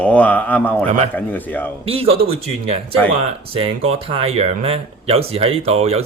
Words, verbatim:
我啊啱啱我哋拍緊嘅時候，呢個都會轉嘅，即係話成個太陽咧，有時喺呢度有。